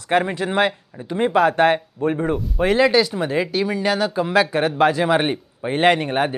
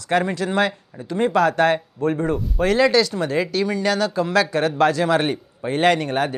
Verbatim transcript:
नमस्कार मी चिन्मय आणि तुम्ही पाहताय बोलभिडू। पहिल्या टेस्टमध्ये टीम इंडियानं कमबॅक करत बाजी मारली। पहिल्या इनिंगला